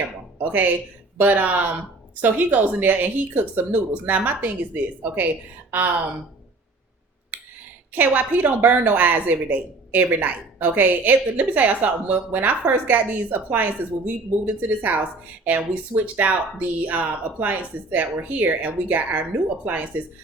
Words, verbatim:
camera, okay? But um, so he goes in there and he cooks some noodles. Now my thing is this, okay? Um, K Y P don't burn no eyes every day, every night, okay? It, let me tell y'all something. When, when I first got these appliances, when we moved into this house and we switched out the um, appliances that were here and we got our new appliances,